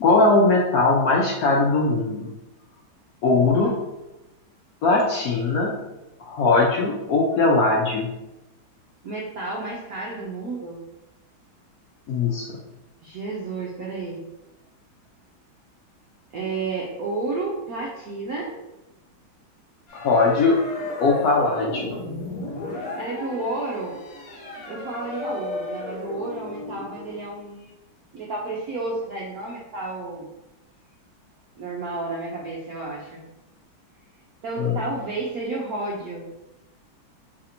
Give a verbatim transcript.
Qual é o metal mais caro do mundo? Ouro, platina, ródio ou peládio? Metal mais caro do mundo? Isso. Jesus, peraí. É, ouro, platina, ródio ou paládio? É que o ouro, eu falaria ouro, né? Mas o ouro é um metal, mas ele é um metal precioso, né? Ele não é um metal normal na minha cabeça, eu acho. Então hum. talvez seja o ródio.